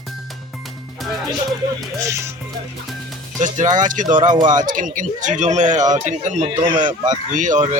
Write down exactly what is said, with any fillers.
तो इस तरह का आज के दौरा हुआ, आज किन किन चीज़ों में, किन किन मुद्दों में बात हुई और